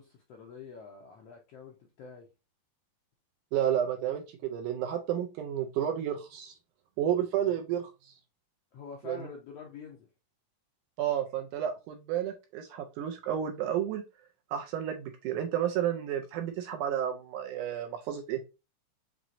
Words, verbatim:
افتراضية على الاكونت بتاعي. لا لا ما تعملش كده، لان حتى ممكن الدولار يرخص، وهو بالفعل بيرخص. هو فعلا لأن... الدولار بينزل. اه فانت لا، خد بالك، اسحب فلوسك اول باول احسن لك بكتير. انت مثلا بتحب تسحب على محفظة ايه؟